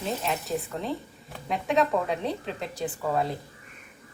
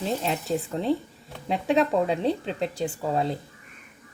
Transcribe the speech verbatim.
ని యాడ్ చేసుకొని మెత్తగా పౌడర్ని ప్రిపేర్ చేసుకోవాలి.